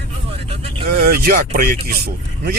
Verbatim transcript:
Е, як про який суд? Ну,